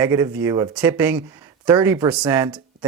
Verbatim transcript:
negative view of tipping. thirty percent